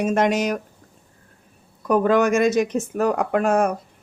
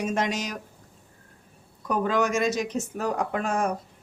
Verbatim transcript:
शेंगदाणे खोबरं वगैरे जे खिसलं आपण